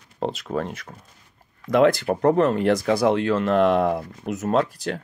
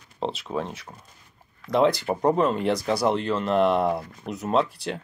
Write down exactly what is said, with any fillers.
палочку-вонючку. Давайте попробуем. Я заказал ее на Узумаркете.